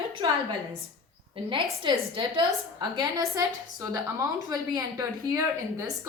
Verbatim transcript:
trial balance. The next is debtors, again asset, so the amount will be entered here in this column.